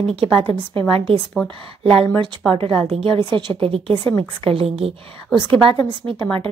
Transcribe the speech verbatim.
करने के बाद हम इसमें वन टीस्पून लाल मिर्च पाउडर डाल देंगे और इसे अच्छे तरीके से मिक्स कर लेंगे। उसके बाद हम इसमें टमाटर